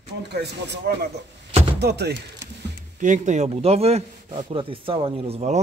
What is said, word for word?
Piątka jest mocowana do, do tej pięknej obudowy. Ta akurat jest cała nierozwalona.